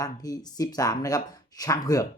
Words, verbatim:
ท่านที่สิบสามนะครับช้างเผือก